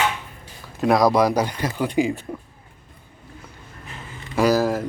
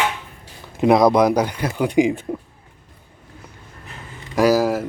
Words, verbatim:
Kinakabahan talaga ako dito. Ayan.